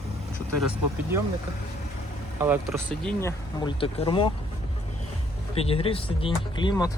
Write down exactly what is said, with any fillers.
Чотири склопідйомника, електросидіння, мультикермо, підігрів сидінь, клімат.